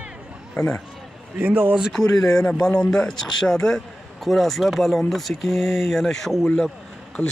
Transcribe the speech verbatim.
Ana. Endi hozir ko'ringlar, yana balonda chiqishadi. Ko'rasizlar, balonda sekin yana shovullab